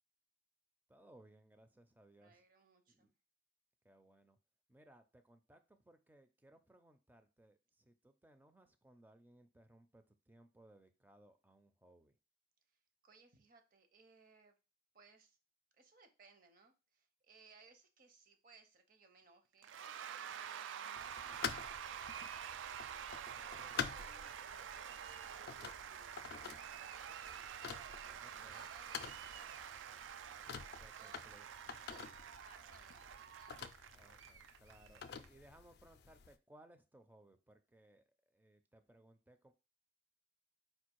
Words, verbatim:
Todo bien, gracias a Me Dios. alegro mucho. Qué bueno. Mira, te contacto porque quiero preguntarte si tú te enojas cuando alguien interrumpe tu tiempo dedicado a un hobby. Oye, fíjate, eh, pues eso depende, ¿no? Eh, hay veces que sí puede ser que yo me enoje, eh, más que todo porque eh, Ok, oye, se complica. pasa, ¿no? Ok, claro. Y, y déjame preguntarte, ¿cuál es tu hobby? Porque eh, te pregunté co-